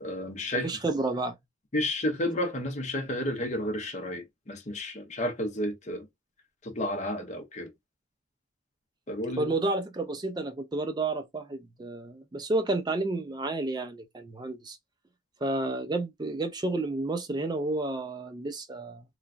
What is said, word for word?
آآ مش ما شايفة فيش خبرة بقى. مش خبرة، فالناس مش شايفة غير الهِجرة وغير الشرعية، الناس مش مش عارفة إزاي ت تطلع على عقد أو كده. هو فباقول الموضوع على فكرة بسيط، أنا كنت برضه أعرف واحد آه، بس هو كان تعليم عالي يعني كان مهندس، فجاب جاب شغل من مصر هنا وهو لسه